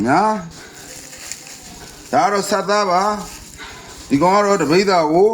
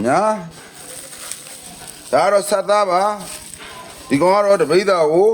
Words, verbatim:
ညာဒါတော့ဆက်သားပါဒီကောင်ကတော့တပိဿာကို